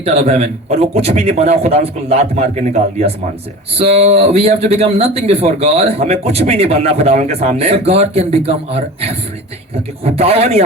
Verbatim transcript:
of heaven. और वो कुछ भी नहीं बना, खुदा उसको लात मार के निकाल दिया आसमान से. So we have to become nothing before God. हमें कुछ भी नहीं बनना खुदावन के सामने. So God can become our everything. खुदावन